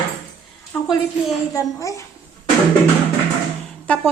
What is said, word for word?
Ang kulit ni Aidan, eh. Tapos,